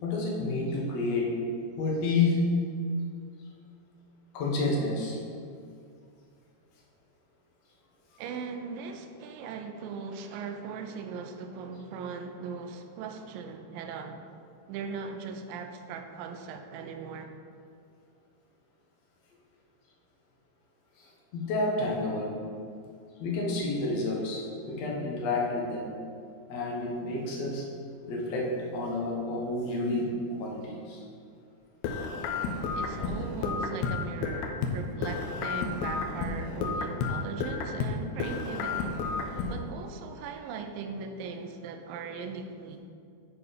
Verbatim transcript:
What does it mean to create multi consciousness? And these A I tools are forcing us to confront those questions head on. They're not just abstract concept anymore. They are tangible. We can see the results, we can interact with them, and it makes us reflect on our own unique qualities. It's almost like a mirror, reflecting back our own intelligence and creativity, but also highlighting the things that are uniquely